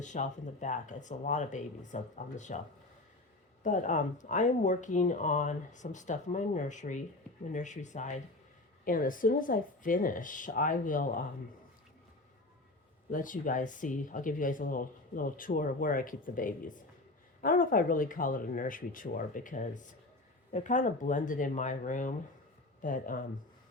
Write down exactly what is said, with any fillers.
shelf in the back. It's a lot of babies up on the shelf. But um, I am working on some stuff in my nursery, my nursery side. And as soon as I finish, I will um, let you guys see. I'll give you guys a little little tour of where I keep the babies. I don't know if I really call it a nursery tour because they're kind of blended in my room. But um,